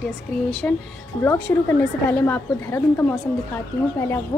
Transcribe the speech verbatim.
Yes creation. Vlog शुरू करने से पहले मैं आपको देहरादून का मौसम दिखाती हूँ। पहले आप वो